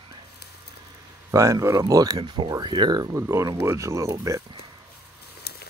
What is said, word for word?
find what I'm looking for here. We'll go in the woods a little bit.